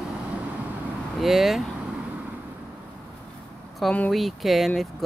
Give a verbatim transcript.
Yeah. Come weekend, if God